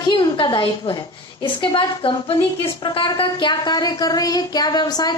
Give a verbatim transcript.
ही उनका दायित्व है। इसके बाद कंपनी किस प्रकार का क्या कार्य कर रही है, क्या व्यवसाय